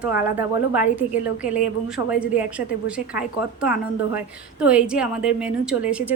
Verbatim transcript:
তো আলাদা বলো, বাড়ি থেকে লোক এলে এবং সবাই যদি একসাথে বসে খায় কত আনন্দ হয়। তো এই যে আমাদের মেনু চলে এসেছে,